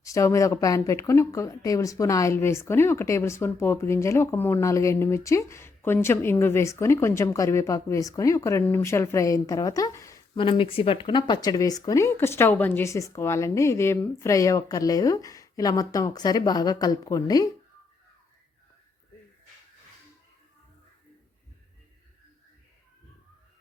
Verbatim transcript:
Stove మీద ఒక pan పెట్టుకొని ఒక టేబుల్ స్పూన్ ఆయిల్ వేసుకొని ఒక టేబుల్ స్పూన్ పోపు గింజలు, ఒక మూడు నాలుగు ఎండుమిర్చి, కొంచెం ఇంగు వేసుకొని కొంచెం కరివేపాకు వేసుకొని ఒక రెండు నిమిషాలు ఫ్రై అయిన తర్వాత మనం మిక్సీ పట్టుకున్న పచ్చడి వేసుకొని స్టవ్ బంద్ చేసేసుకోవాలండి. ఇది ఫ్రై అవ్వక్కర్లేదు. ఇలా మొత్తం ఒకసారి బాగా కలుపుకోండి.